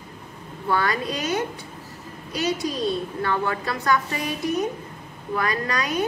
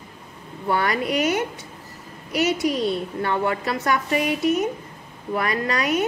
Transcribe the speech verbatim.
one eight, eighteen. Now what comes after eighteen? one nine.